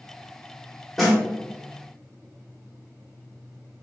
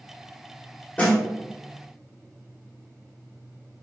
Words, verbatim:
(no speech)